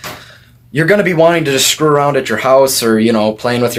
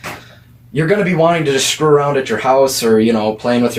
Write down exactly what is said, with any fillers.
you're going to be wanting to just screw around at your house or, you know, playing with your